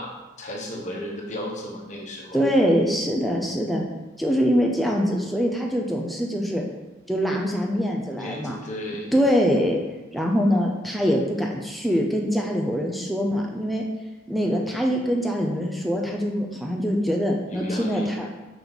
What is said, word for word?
才是文人的标志嘛，那个时候。对，是的，是的，就是因为这样子，所以他就总是就是就拉不下面子来嘛。对。对，然后呢，他也不敢去跟家里头人说嘛，因为那个他一跟家里人说，他就好像就觉得能听着他。